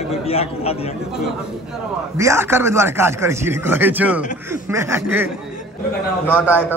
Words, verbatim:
बियाह करबे द्वारे काज करे छी कहै छौ मैं के नोट आइटम